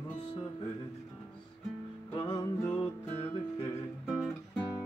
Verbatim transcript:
No sabes cuándo te dejé.